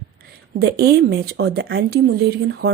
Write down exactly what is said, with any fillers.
The A M H or the anti-Mullerian hormone